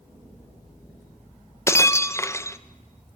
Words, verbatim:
(no speech)